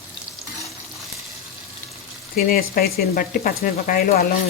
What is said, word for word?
తినే స్పైసీని బట్టి పచ్చిమిరపకాయలు, అల్లం